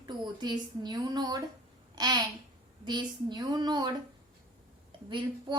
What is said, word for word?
to this new node, and this new node will point